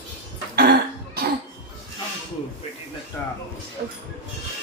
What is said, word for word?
পেটে একটা